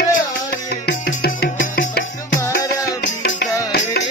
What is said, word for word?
(no speech)